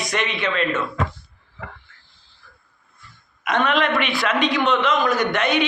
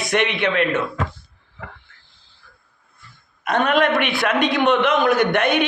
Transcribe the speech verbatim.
சேவிக்க வேண்டும். அதனால இப்படி சந்திக்கும் போது தான் உங்களுக்கு தைரியம்